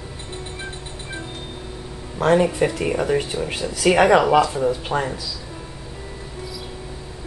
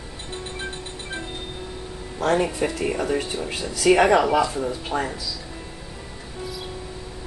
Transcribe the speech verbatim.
Mining fifty, others two hundred seventy. See, I got a lot for those plants.